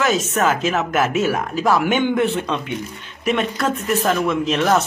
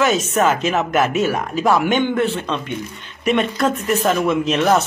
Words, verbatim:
ça qui n'a pas gardé là, il pas même besoin en pile. Te mettre quantité ça nous bien là